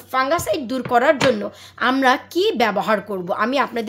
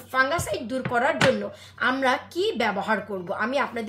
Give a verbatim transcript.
fungicide দূর করার জন্য আমরা কি ব্যবহার করব আমি আপনাদের